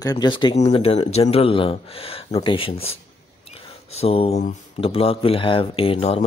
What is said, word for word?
Okay, I'm just taking the general uh, notations. So the block will have a normal